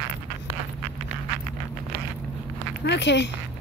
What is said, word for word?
Okay.